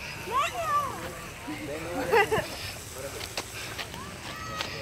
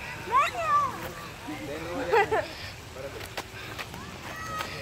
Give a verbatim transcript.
Daniel!